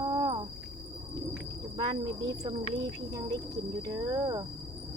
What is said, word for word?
บ้านเมบี้แฟมิลี่พี่ยังได้กินอยู่เด้อ